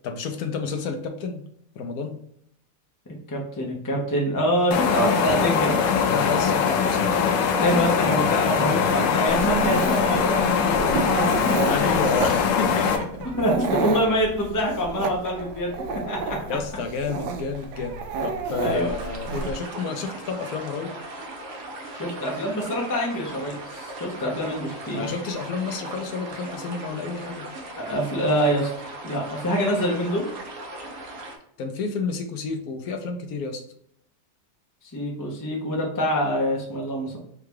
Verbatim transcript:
طب شفت انت مسلسل الكابتن في رمضان؟ الكابتن الكابتن اه اه ساعتين كده. بس ايوه مثلا هو كان موجود والله ميت بالضحك وعمال اتكلم كده. يا اسطى جامد جامد جامد. طب ايوه انت شفت ما شفت طب افلام قريب؟ شفت افلام بس انا بتاع انجلش شويه. شفت افلام انجلش كتير. ما شفتش افلام مصر خالص ولا دخلت سينما ولا اي حاجه؟ افلام يا اسطى لا في حاجه نازله من دول. كان في فيلم سيكو سيكو وفي افلام كتير يا اسطى. سيكو سيكو ده بتاع اسمه إيه؟ اللهم صل